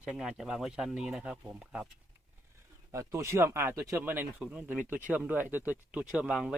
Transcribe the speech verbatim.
ใช้งานจะวางไว้ชั้นนี้นะครับผมครับตัวเชื่อมอ่าตัวเชื่อมไว้ในศูนย์จะมีตัวเชื่อมด้วยตัวตัวตัวเชื่อมวางไว้